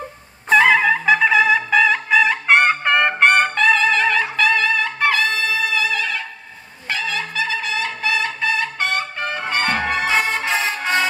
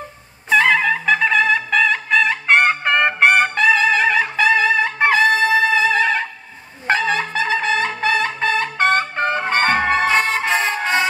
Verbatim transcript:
(no speech)